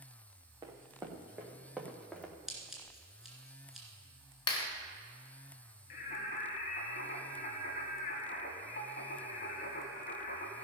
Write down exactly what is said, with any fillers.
(no speech)